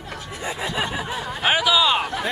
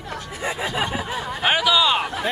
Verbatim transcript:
ありがとう。